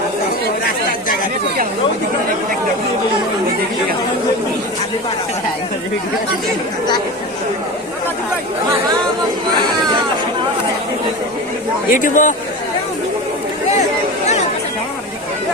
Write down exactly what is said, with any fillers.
YouTube